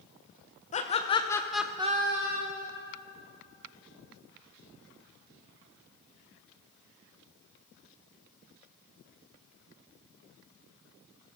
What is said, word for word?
(no speech)